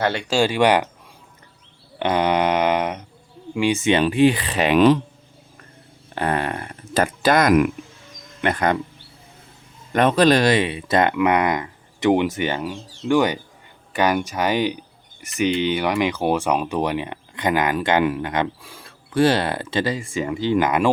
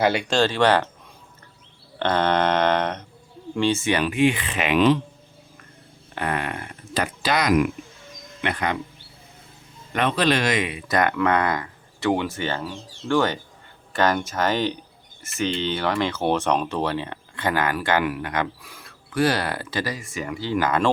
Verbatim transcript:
คาแรคเตอร์ที่ว่าอ่ามีเสียงที่แข็งอ่าจัดจ้านนะครับเราก็เลยจะมาจูนเสียงด้วยการใช้ ซี ร้อย ไมโครสองตัวเนี่ยขนานกันนะครับเพื่อจะได้เสียงที่หนานุ่ม